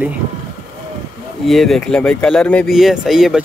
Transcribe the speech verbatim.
ये देख लें भाई, कलर में भी ये सही है।